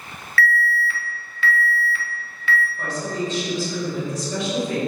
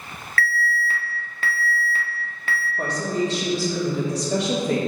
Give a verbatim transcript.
Twice a week she was permitted the special fate